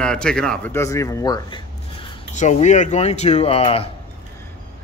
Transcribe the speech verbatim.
uh, taken off. It doesn't even work. So we are going to uh,